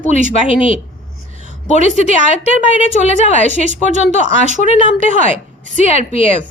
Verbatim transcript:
Police বাহিনী। পরিস্থিতি আয়ত্তের বাইরে চলে যাওয়ায় শেষ পর্যন্ত আসরে নামতে হয় সিআরপিএফ।